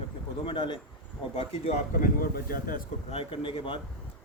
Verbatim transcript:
अपने पौधों में डालें और बाकी जो आपका मैन्योर बच जाता है इसको फ्राई करने के बाद